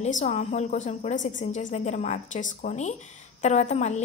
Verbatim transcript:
so arm hole కోసం కూడా six inches దగ్గర మార్క్ చేసుకొని తర్వాత మళ్ళీ